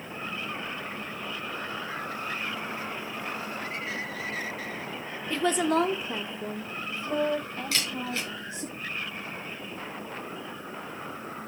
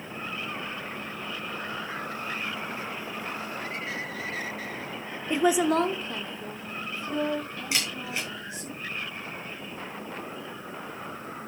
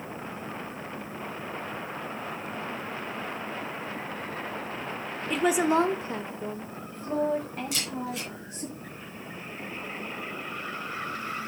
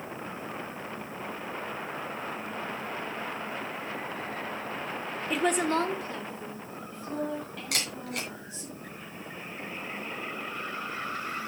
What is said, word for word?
It was a long platform, full and hard.